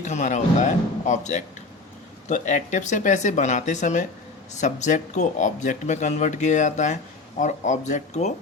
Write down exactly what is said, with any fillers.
हमारा होता है ऑब्जेक्ट। तो एक्टिव से पैसिव बनाते समय सब्जेक्ट को ऑब्जेक्ट में कन्वर्ट किया जाता है और ऑब्जेक्ट को